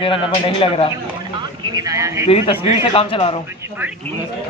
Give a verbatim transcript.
मेरा नंबर नहीं लग रहा, तेरी तस्वीर से काम चला रहा हूँ।